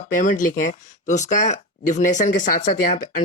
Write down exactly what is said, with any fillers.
payment लिखे हैं तो उसका डिफिनेशन के साथ साथ यहाँ पे